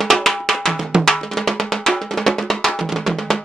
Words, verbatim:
(no speech)